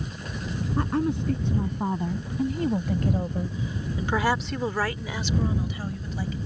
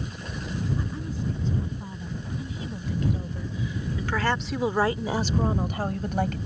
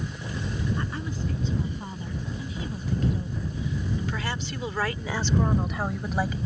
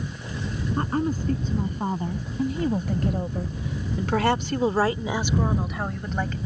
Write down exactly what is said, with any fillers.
I, I must speak to my father, and he will think it over. And perhaps he will write and ask Ronald how he would like it